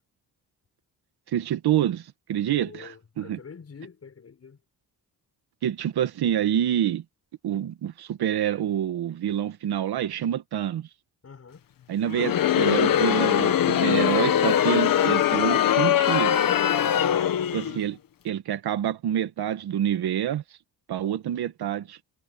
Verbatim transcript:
Assisti todos, acredita? Acredito, acredito. Porque, tipo assim, aí o, o super, o vilão final lá, ele chama Thanos. Aham. Aí, na verdade, ele é um vilão super-herói, só que ele, ele tem um sentimento. Tipo assim, ele, ele quer acabar com metade do universo para outra metade.